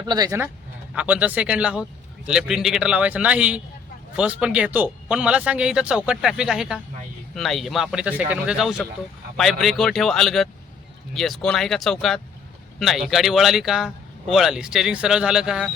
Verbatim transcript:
ला जायचं ना, आपण तर सेकंडला आहोत, लेफ्ट इंडिकेटर लावायचं नाही, फर्स्ट पण घेतो, पण मला सांग इथं चौकात ट्रॅफिक आहे का? नाहीये. मग आपण इथं सेकंड मध्ये जाऊ शकतो. पाय ब्रेकवर ठेव अलगद. येस. कोण आहे का चौकात? नाही. गाडी वळाली का? वळाली. स्टेरिंग सरळ झालं का?